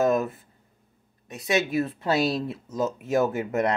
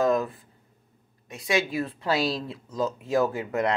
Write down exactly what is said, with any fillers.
of, they said use plain yogurt, but I